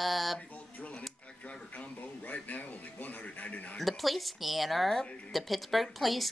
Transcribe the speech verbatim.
Uh, the police scanner, the Pittsburgh police